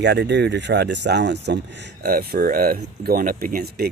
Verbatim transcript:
got to do to try to silence them uh, for uh, going up against big